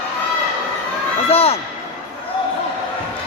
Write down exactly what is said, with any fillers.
Hasan.